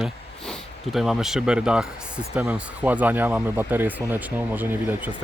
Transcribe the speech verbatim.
Tutaj mamy szyber dach z systemem schładzania, mamy baterię słoneczną, może nie widać przez